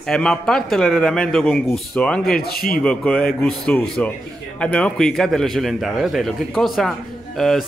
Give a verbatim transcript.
Eh, ma a parte l'arredamento con gusto, anche il cibo è gustoso. Abbiamo qui Catello Celentano. Catello, che cosa eh,